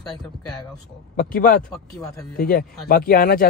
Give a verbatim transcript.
Subscribe करके आएगा उसको, पक्की बात, पक्की बात है, ठीक है। बाकी आना चाहते